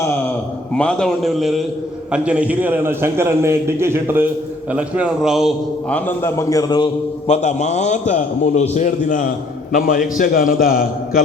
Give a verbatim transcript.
ಮಾಧವಣ್ಣ ಒಳ್ಳೆಯರು ಅಂಚನೆ ಹಿರಿಯರೇನ ಶಂಕರಣ್ಣೆ D K ಶೆಟ್ಟರು Lakshminarayanarao ಆನಂದ ಮಂಗೇರರು ಮತ್ತು ಮಾತ ಮೂಲು ಸೇರ್ದಿನ ನಮ್ಮ ಯಕ್ಷಗಾನದ ಕಲಾ